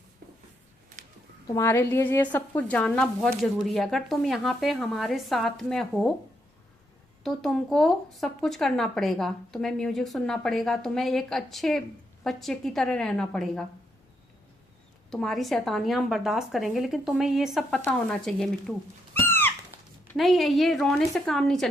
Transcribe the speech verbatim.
तुम्हारे लिए ये सब कुछ जानना बहुत ज़रूरी है। अगर तुम यहाँ पे हमारे साथ में हो तो तुमको सब कुछ करना पड़ेगा, तुम्हें म्यूजिक सुनना पड़ेगा, तुम्हें एक अच्छे बच्चे की तरह रहना पड़ेगा। तुम्हारी शैतानियां हम बर्दाश्त करेंगे, लेकिन तुम्हें ये सब पता होना चाहिए मिट्टू। नहीं, ये रोने से काम नहीं चलेगा।